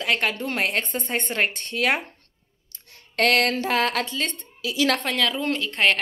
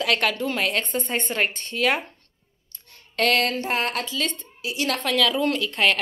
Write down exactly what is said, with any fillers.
I can do my exercise right here, and uh, at least inafanya room ikae